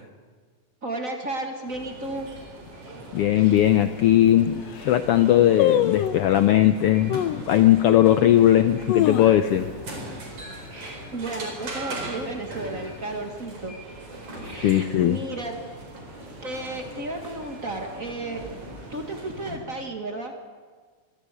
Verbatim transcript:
Hola Charles, bien, ¿y tú? Bien, bien, aquí tratando de despejar la mente. Hay un calor horrible, ¿qué te puedo decir? Bueno, cosas aquí en Venezuela, el calorcito. Sí, sí. Mira, te, te iba a preguntar, eh, tú te fuiste del país, ¿verdad?